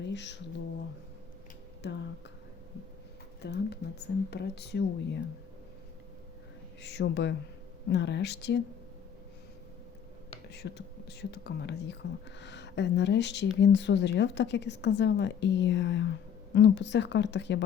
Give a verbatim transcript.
Прийшло. Так, темп над цим працює, щоб нарешті, що то, що то камера з'їхала, нарешті він созрів, так як я сказала, і ну, по цих картах я бачу,